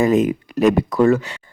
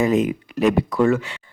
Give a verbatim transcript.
ലഭിക്കുള്ളൂ.